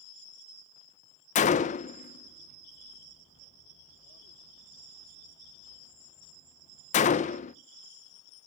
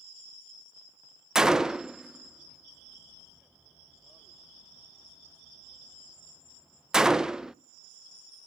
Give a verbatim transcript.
(no speech)